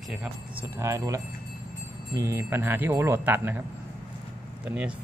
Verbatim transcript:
โอเคครับสุดท้ายรู้แล้วมีปัญหาที่โอเวอร์โหลดตัดนะครับตอนนี้